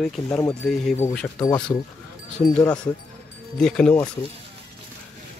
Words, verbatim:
किल्लारमधले हे बघू शकता वासरू, सुंदर असं देखणं वासरू.